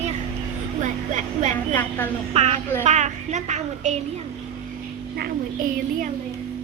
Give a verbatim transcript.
แหวกแหวกแหวกแหวกตลกปากเลยปากหน้าตาเหมือนเอเลี่ยนหน้าเหมือนเอเลี่ยนเลย